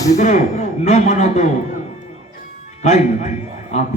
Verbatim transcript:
મિત્રો ન માનો તો કઈ નથી.